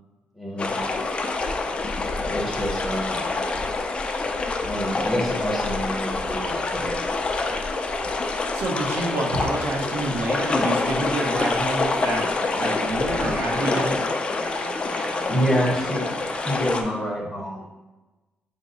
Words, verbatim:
And it's just uh, I guess the question is, so did you apologize to me more than you did that idea? Yeah, she, she gave him a ride home.